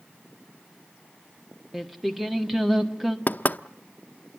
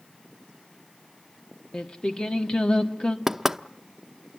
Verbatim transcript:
It's beginning to look